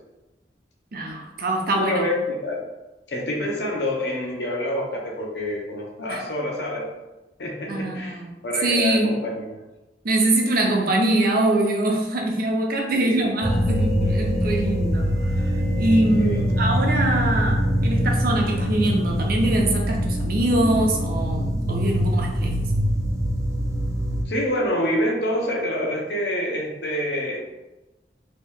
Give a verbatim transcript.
Ah, está, está Otra bueno. vez, mira, estoy pensando en llevarla a aguacate porque como está sola, ¿sabes? Ah, Para que le haga sí, compañía. necesito una compañía, obvio. Y aguacate es lo Sí, más, es re lindo. Y mm, sí. ahora, en esta zona que estás viviendo, ¿también viven cerca tus amigos o, o viven un poco más lejos? Sí, bueno, viven todos cerca. La verdad es que este,